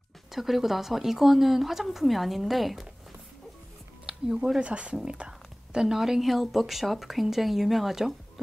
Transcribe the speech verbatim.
자, 그리고 나서 이거는 화장품이 아닌데 이거를 샀습니다. The Notting Hill Bookshop, 굉장히 유명하죠?